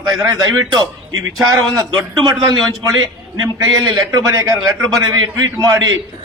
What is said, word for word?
ದಯವಿಟ್ಟು ಈ ವಿಚಾರವನ್ನ ದೊಡ್ಡ ಮಟ್ಟದಲ್ಲಿ ನೀವು ಹಂಚ್ಕೊಳ್ಳಿ. ನಿಮ್ ಕೈಯಲ್ಲಿ ಲೆಟರ್ ಬರೆಯಬೇಕಾದ್ರೆ ಲೆಟರ್ ಬರೀರಿ, ಟ್ವೀಟ್ ಮಾಡಿ,